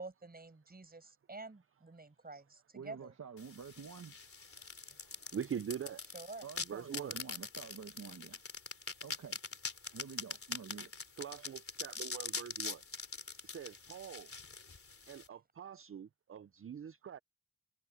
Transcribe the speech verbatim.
both the name Jesus and the name Christ together. We're going to start verse one. We can do that. Sure. Oh, verse one. one. Let's start verse one then. Okay. Here we go. I'm gonna read it. Colossians chapter one, verse one. It says, Paul, an apostle of Jesus Christ,